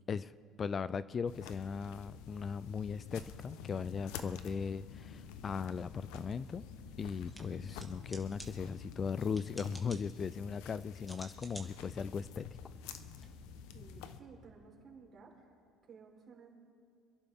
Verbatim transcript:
Es, pues la verdad quiero que sea una muy estética, que vaya acorde al apartamento y pues no quiero una que sea así toda rústica como si estuviese en una cárcel, sino más como si fuese algo estético.